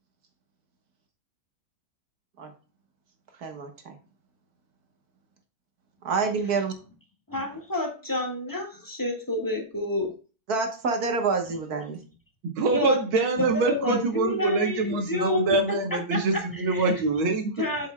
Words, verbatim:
خیلی متشکرم. آقای دیگه فرهاد جان نقش تو بگو. گادفادر بازی بودن. بابا دهنم بر کجا برو بلند که ما صدامو در نمیاد نشستیم زیر واجبه